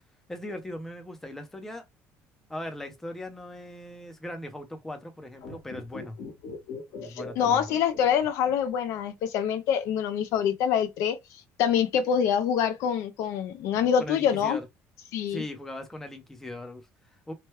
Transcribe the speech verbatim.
Es divertido, a mí me gusta. Y la historia, a ver, la historia no es Grand Theft Auto cuatro, por ejemplo, pero es bueno. Es bueno No, también. sí, la historia de los Halos es buena, especialmente, bueno, mi favorita, la del tres, también que podías jugar con, con un amigo Con el tuyo, ¿no? Inquisidor. Sí, Sí, jugabas con el Inquisidor. Uf,